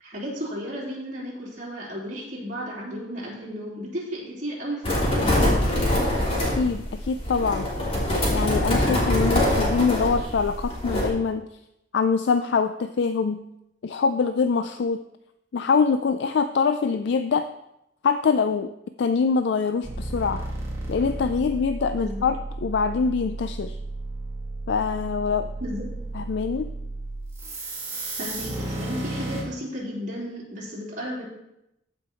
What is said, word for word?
حاجات صغيّرة زي إننا ناكل سوا أو نحكي لبعض عن يومنا قبل النوم، بتفرق كتير أوي في روقان اليوم. أكيد، أكيد طبعًا. يعني أنا شايفة إننا محتاجين ندوّر في علاقاتنا دايمًا على المسامحة والتفاهم، الحب الغير مشروط، نحاول نكون إحنا الطرف اللي بيبدأ حتى لو التانيين ما اتغيّروش بسرعة، لإن التغيير بيبدأ من إمم. الفرد وبعدين بينتشر. ف ولو بالضبط. فاهماني؟ فاهماكِ، يعني في حاجات بسيطة جدًا بس بتقرّب